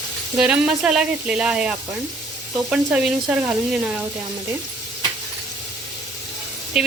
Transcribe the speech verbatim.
गरम मसाला घेतलेला आहे आपण, तो पण चवीनुसार घालून घेणार आहोत यामध्ये।